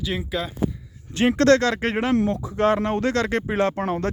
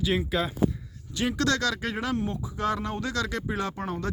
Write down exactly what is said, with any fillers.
Zinc ਹੈ, zinc ਦੇ ਕਰਕੇ ਜਿਹੜਾ ਮੁੱਖ ਕਾਰਨ ਆ ਉਹਦੇ ਕਰਕੇ ਪੀਲਾਪਣ ਆਉਂਦਾ।